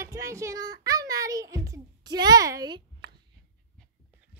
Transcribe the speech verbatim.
Back to my channel. I'm Maddie, and today